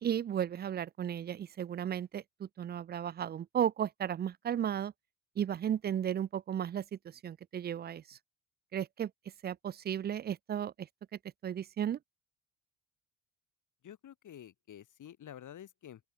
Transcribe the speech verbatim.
y vuelves a hablar con ella, y seguramente tu tono habrá bajado un poco, estarás más calmado y vas a entender un poco más la situación que te llevó a eso. ¿Crees que sea posible esto esto que te estoy diciendo? Yo creo que que sí, la verdad es que